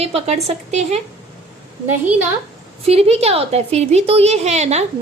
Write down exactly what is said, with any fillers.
पकड़ सकते हैं? नहीं ना, फिर भी क्या होता है, फिर भी तो ये है ना।